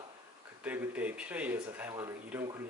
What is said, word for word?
그때그때의 필요에 의해서 사용하는 이런 글을